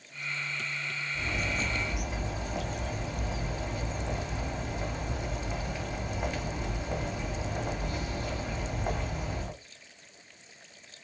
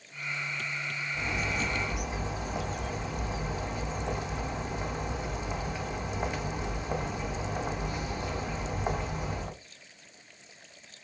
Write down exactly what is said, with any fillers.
(no speech)